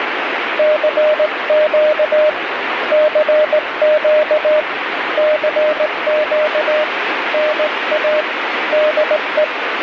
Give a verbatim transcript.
(no speech)